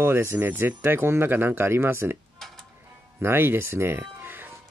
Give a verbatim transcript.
そうですね。絶対この中なんかありますね。ないですね。